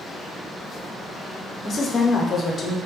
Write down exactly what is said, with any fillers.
Was ist denn, Antwortete